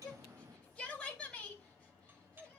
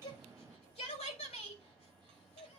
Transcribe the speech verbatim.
Get away from me!